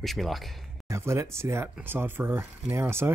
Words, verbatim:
Wish me luck. I've let it sit outside for an hour or so.